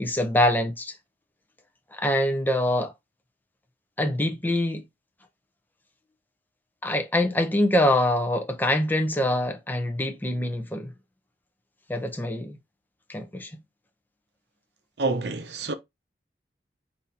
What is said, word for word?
is a balanced and uh, a deeply. I I, I think uh, a kind friends uh, and deeply meaningful. Yeah, that's my conclusion. Okay, so